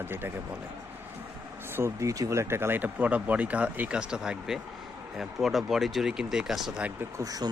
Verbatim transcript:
যেটাকে বলে। So beautiful একটা কালার। এটা পুরোটা বডি এই কাজটা থাকবে, পুরোটা বডির জুড়ে কিন্তু এই কাজটা থাকবে, খুব সুন্দর।